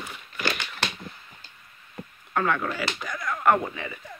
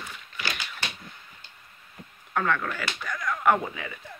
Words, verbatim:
I'm not gonna edit that out. I wouldn't edit that out.